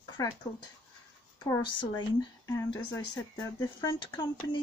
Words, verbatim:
crackled porcelain, and as I said, there are different companies